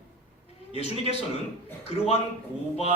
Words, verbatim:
예수님께서는 그러한 고발